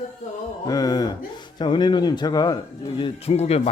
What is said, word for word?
네. 자, 은희 누님, 제가 여기 중국에